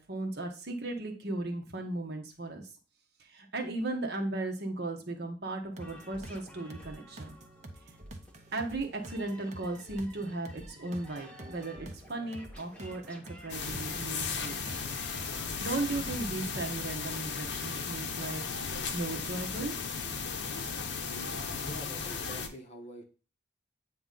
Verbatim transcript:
phones are secretly curing fun moments for us. And even the embarrassing calls become part of our personal story connection. Every accidental call seems to have its own vibe, whether it's funny, awkward, and surprisingly meaningful. Don't you think these tiny random interactions make life more joyful? Yeah, that's exactly how I